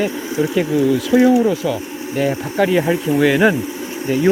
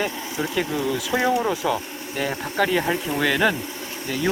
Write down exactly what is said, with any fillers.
이렇게 그 소형으로서 네, 밭갈이 할 경우에는 네, 이